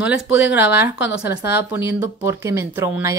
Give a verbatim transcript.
No les pude grabar cuando se la estaba poniendo porque me entró una